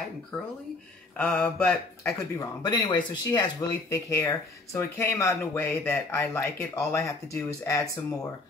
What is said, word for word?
and curly, uh, but I could be wrong. But anyway, so she has really thick hair, so it came out in a way that I like it. All I have to do is add some more